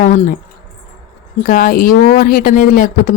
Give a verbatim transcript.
బాగున్నాయి. ఇంకా ఈ ఓవర్ హీట్ అనేది లేకపోతే